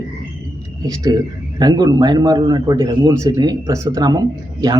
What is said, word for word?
next Rangoon, మయన్మార్లో ఉన్నటువంటి రంగూన్ సిటీని ప్రస్తుత నామం యాంగ్